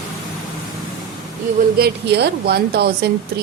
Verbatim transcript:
you will get here one thousand three